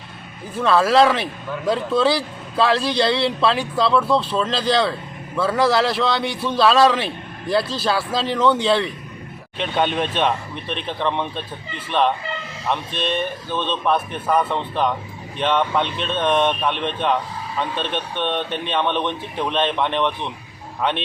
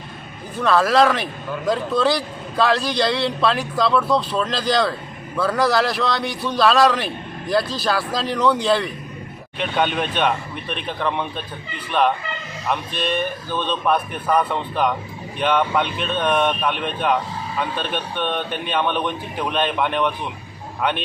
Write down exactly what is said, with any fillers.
इथून हलणार नाही. तरी त्वरित काळजी घ्यावी आणि पाणी ताबडतोब सोडण्यात यावे. भरणं झाल्याशिवाय आम्ही इथून जाणार नाही याची शासनाने नोंद घ्यावी. खेड कालव्याच्या वितरिका क्रमांक छत्तीसला आमचे जवळजवळ पाच ते सहा संस्था या पालखेड कालव्याच्या अंतर्गत त्यांनी आम्हाला वंचित ठेवलं आहे पाण्या वाचून. आणि